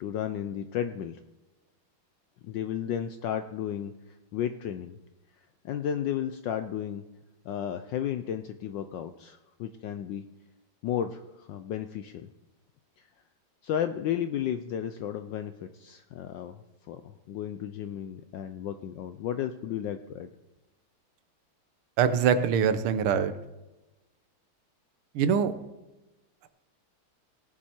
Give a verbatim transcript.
to run in the treadmill. They will then start doing weight training, and then they will start doing uh, heavy intensity workouts, which can be more uh, beneficial. So I really believe there is a lot of benefits uh, for going to gymming and working out. What else would you like to add? Exactly, you are saying right. You know,